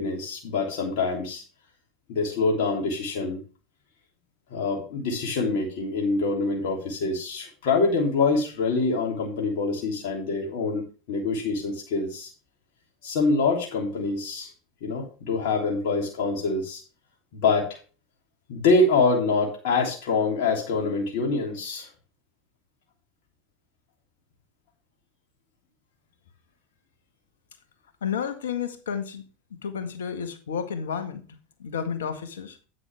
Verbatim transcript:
Yes, but sometimes they slow down decision uh, decision making in government offices. Private employees rely on company policies and their own negotiation skills. Some large companies, you know, do have employees councils, but they are not as strong as government unions. Another thing is consi- to consider is work environment. Government offices